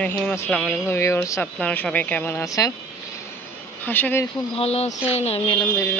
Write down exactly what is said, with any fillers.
আসসালামু আলাইকুম ভিউয়ার্স, আপনারা সবাই কেমন আছেন? আশা করি খুব ভালো আছেন। আমি আলহামদুলিল্লাহ